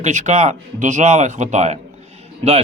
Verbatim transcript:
Качка дожали, хватає.